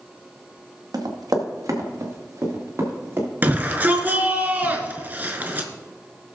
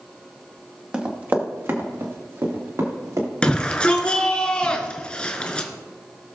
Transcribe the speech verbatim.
Come on!